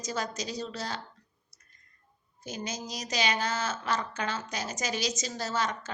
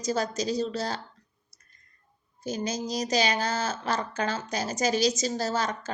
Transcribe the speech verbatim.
വെച്ച് പത്തിരി ചുടുക. പിന്നെ ഇനി തേങ്ങ വറക്കണം. തേങ്ങ ചിരവി വെച്ചിട്ടുണ്ട്, വറക്കണം.